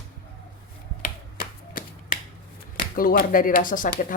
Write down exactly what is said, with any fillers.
keluar dari rasa sakit